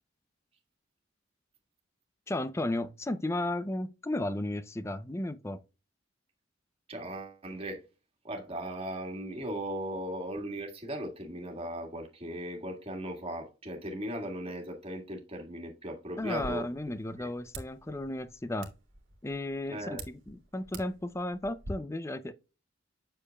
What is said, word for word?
Ciao Antonio, senti, ma com- come va all'università? Dimmi un po'. Ciao Andre, guarda, mm, io l'università l'ho terminata qualche, qualche anno fa, cioè terminata non è esattamente il termine più Ah, appropriato. io mi ricordavo che stavi ancora all'università. E Eh, senti, quanto tempo fa hai fatto invece? Hai te-